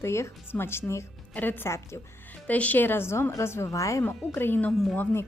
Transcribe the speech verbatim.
простих, смачних рецептів. Та ще й разом розвиваємо україномовний